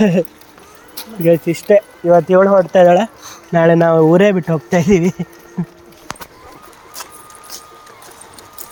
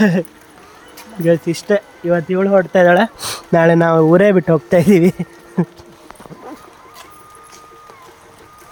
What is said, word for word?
Guys ಇಷ್ಟೇ, ಇವತ್ತು ಇವಳು ಹೊಡ್ತಾ ಇದ್ದಾಳೆ, ನಾಳೆ ನಾವು ಊರೇ ಬಿಟ್ಟು ಹೋಗ್ತಾ ಇದ್ದೀವಿ.